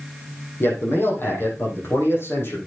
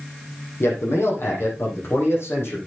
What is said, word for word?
Yet the mail packet of the twentieth century